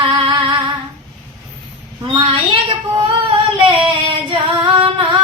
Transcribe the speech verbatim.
মায়ের কোলে জন